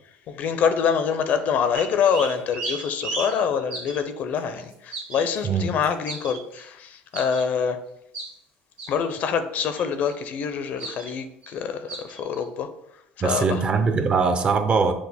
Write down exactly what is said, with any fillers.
وجرين كارد بقى من غير ما تقدم على هجرة ولا انترفيو في السفارة ولا الليلة دي كلها يعني. لايسنس بتيجي معاها جرين كارد. آه برضو بتفتح لك سفر لدول كتير، الخليج، آه في أوروبا. ف بس الامتحانات بتبقى صعبة